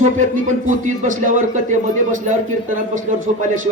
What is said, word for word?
झोपेतनी पण पोतीत बसल्यावर, कथेमध्ये बसल्यावर, कीर्तनात बसल्यावर झोप आल्याशिवाय